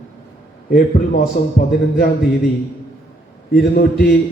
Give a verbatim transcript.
April മാസം പതിനഞ്ചാം തീയതി ഇരുന്നൂറ്റി